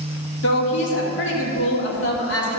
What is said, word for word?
So he's a pretty good rule of thumb as